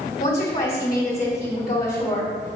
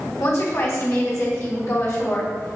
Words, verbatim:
Once or twice he made as if he would go ashore,